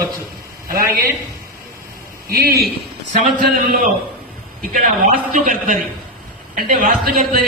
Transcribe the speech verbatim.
అలాగే ఈ సంవత్సరంలో ఇక్కడ వాస్తుకర్తని అంటే వాస్తుకర్త